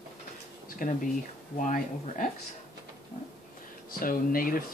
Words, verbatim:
It's going to be y over x. So negative